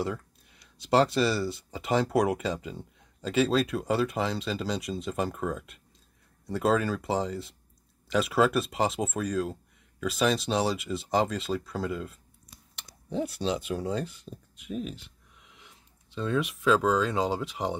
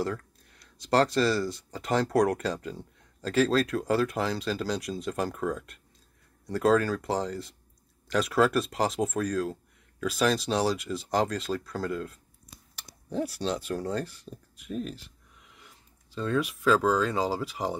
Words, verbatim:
Spock says, a time portal, Captain. A gateway to other times and dimensions, if I'm correct. And the Guardian replies, as correct as possible for you. Your science knowledge is obviously primitive. That's not so nice. Jeez. So here's February and all of its holidays.